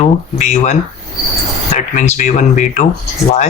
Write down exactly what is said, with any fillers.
two, b one, that means b one, b two, why?